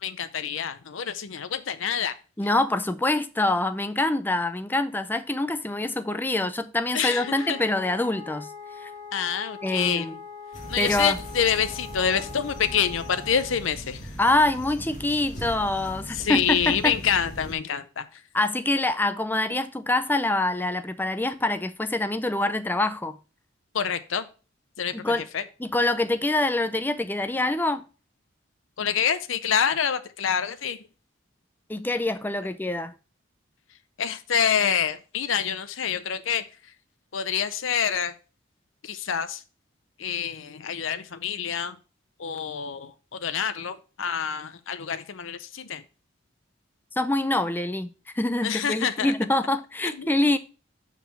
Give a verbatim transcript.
Me encantaría. No, bueno, soñar no cuesta nada. No, por supuesto, me encanta, me encanta. Sabes que nunca se me hubiese ocurrido. Yo también soy docente, pero de adultos. Ah, ok. Eh, No, yo soy pero, de bebecito, de bebecitos muy pequeños, a partir de seis meses. ay, muy chiquitos. Sí, me encanta, me encanta. Así que la- acomodarías tu casa, la, la, la prepararías para que fuese también tu lugar de trabajo. Correcto. Ser mi ¿Y propio con, jefe. y con lo que te queda de la lotería, te quedaría algo? ¿Con lo que sí? Claro, claro que sí. ¿Y qué harías con lo que queda? Este, mira, yo no sé, yo creo que podría ser eh, quizás eh, ayudar a mi familia o, o donarlo a, a lugares que más lo necesiten. Sos muy noble, Eli. Te felicito. Qué lindo.